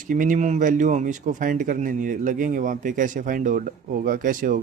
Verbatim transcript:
इसकी minimum value हम इसको फाइंड करने नहीं लगेंगे, वहाँ पे कैसे फाइंड होगा कैसे होगा